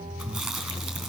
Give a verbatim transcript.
(no speech)